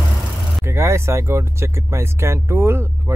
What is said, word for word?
Okay guys, I go to check with my scan tool. What